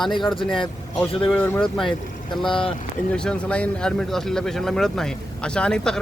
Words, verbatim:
अनेक अडचणी आहेत, औषधं वेळेवर मिळत नाहीत, त्यांना इंजेक्शन सलाईन ॲडमिट असलेल्या पेशंटला मिळत नाही, अशा अनेक तक्रारी